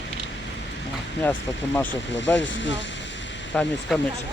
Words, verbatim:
Miasto Tomaszów Lubelskich. Tam jest kamyczek.